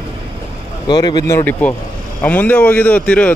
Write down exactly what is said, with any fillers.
Gauribidanur depot. ಮುಂದೆ ಹೋಗಿದ್ದು ತಿರು